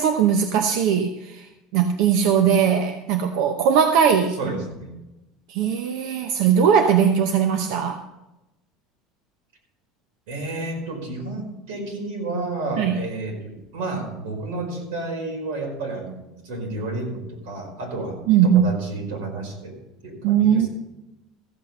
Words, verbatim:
すごく難しいなんか印象で、なんかこう、細かい。そうですね。へえ、それどうやって勉強されました？えーと、基本的には、はい。えーまあ、僕の時代はやっぱりあの、普通にデュオリングとか、あとは友うん達と話してっていううん。うん。感じですね。